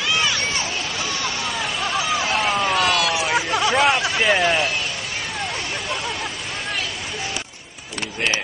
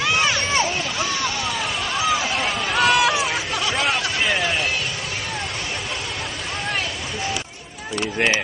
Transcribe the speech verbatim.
Dropped it. Look at that.